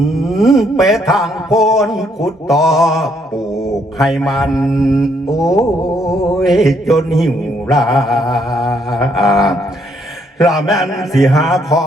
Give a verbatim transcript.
ไปทางโพนขุดต่อปลูกให้มันโอ้ยจนหิวลาละแม่นสิหาขอ